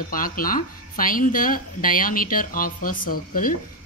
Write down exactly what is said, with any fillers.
பார்க்கலாம். Find the diameter of a circle.